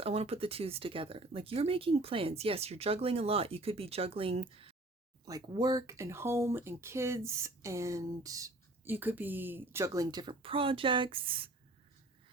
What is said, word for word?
I want to put the twos together. Like, you're making plans. Yes, you're juggling a lot. You could be juggling like work and home and kids, and you could be juggling different projects.